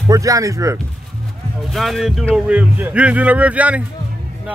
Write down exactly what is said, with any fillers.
Where's Johnny's ribs? Oh, Johnny didn't do no ribs yet. You didn't do no ribs, Johnny?